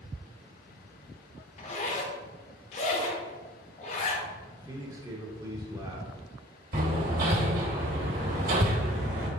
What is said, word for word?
Phoenix gave a pleased laugh.